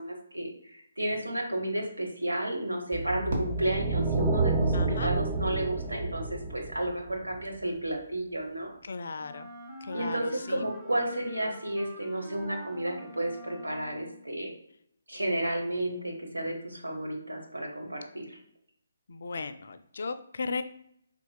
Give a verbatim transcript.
que tienes una comida especial, no sé, para tu cumpleaños y uno de tus Ajá. invitados no le gusta, entonces pues a lo mejor cambias el platillo, ¿no? Claro, Y claro, entonces sí. como, ¿cuál sería así, este, no sé, una comida que puedes preparar, este, generalmente, que sea de tus favoritas para compartir? Bueno, yo creo.